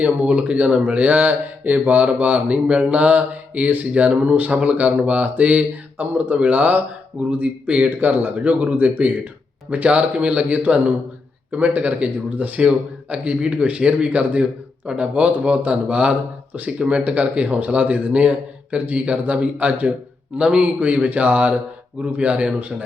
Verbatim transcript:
ਅਮੋਲਕ ਜਨਮ ਮਿਲਿਆ, ਇਹ ਬਾਰ-ਬਾਰ ਨਹੀਂ ਮਿਲਣਾ। ਇਸ ਜਨਮ ਨੂੰ ਸਫਲ ਕਰਨ ਵਾਸਤੇ ਅੰਮ੍ਰਿਤ ਵੇਲਾ ਗੁਰੂ ਦੀ ਭੇਟ ਕਰਨ ਲੱਗ ਜਾਓ, ਗੁਰੂ ਦੇ ਭੇਟ। ਵਿਚਾਰ ਕਿਵੇਂ ਲੱਗੇ ਤੁਹਾਨੂੰ ਕਮੈਂਟ ਕਰਕੇ ਜ਼ਰੂਰ ਦੱਸਿਓ। ਅੱਗੇ ਵੀਡੀਓ ਸ਼ੇਅਰ ਵੀ ਕਰ ਦਿਓ। ਤੁਹਾਡਾ ਬਹੁਤ ਬਹੁਤ ਧੰਨਵਾਦ। ਤੁਸੀਂ ਕਮੈਂਟ ਕਰਕੇ ਹੌਸਲਾ ਦੇ ਦਿੰਦੇ ਆ, ਫਿਰ ਜੀ ਕਰਦਾ ਵੀ ਅੱਜ ਨਵੀਂ ਕੋਈ ਵਿਚਾਰ ਗੁਰੂ ਪਿਆਰਿਆਂ ਨੂੰ ਸੁਣਾਈਏ।